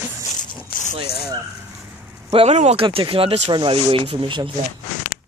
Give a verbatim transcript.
Wait, uh... Wait, I'm gonna walk up there because my best friend might be waiting for me or something.